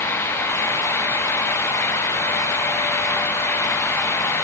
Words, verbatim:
(no speech)